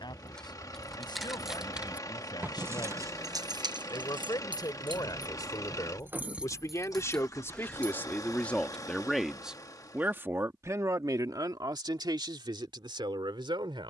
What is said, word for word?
apples. And still one can be. They were afraid to take more apples from the barrel, which began to show conspicuously the result of their raids. Wherefore, Penrod made an unostentatious visit to the cellar of his own house.